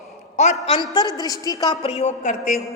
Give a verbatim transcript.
और अंतर्दृष्टि का प्रयोग करते हुए